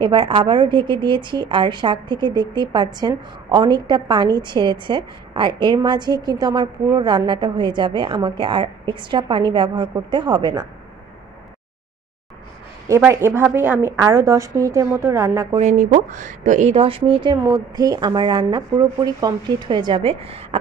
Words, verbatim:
এবার আবারও ঢেকে দিয়েছি আর শাক থেকে দেখতেই পাচ্ছেন অনেকটা পানি ছেড়েছে আর এর মাঝেই কিন্তু আমার পুরো রান্নাটা হয়ে যাবে, আমাকে আর এক্সট্রা পানি ব্যবহার করতে হবে না। এবার এভাবেই আমি আরও দশ মিনিটের মতো রান্না করে নিব। তো এই দশ মিনিটের মধ্যেই আমার রান্না পুরোপুরি কমপ্লিট হয়ে যাবে।